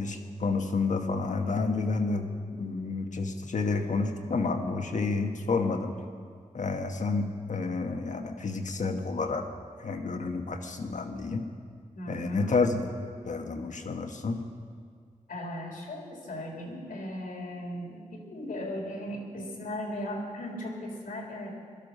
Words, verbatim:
ilişki konusunda falan. Daha önceden de çeşitli şeyleri konuştuk ama bu şeyi sormadım. Ee, sen e, yani fiziksel olarak yani görünüm açısından diyeyim. Hı E, ne hı. tarzlardan hoşlanırsın? Eee, şöyle söyleyeyim, eee, benim de öyle, hani, esmer veya çok esmer, evet,